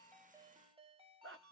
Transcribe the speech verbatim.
(no speech)